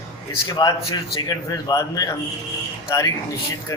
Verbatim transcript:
इसके बाद फिर सेकंड फेज बाद में हम तारीख निश्चित कर